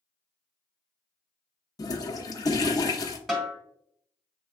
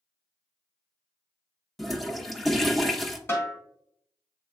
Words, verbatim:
(no speech)